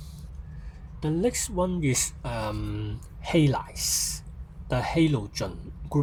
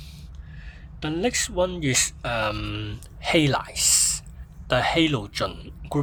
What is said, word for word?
The next one is um, Halize, the Halogen group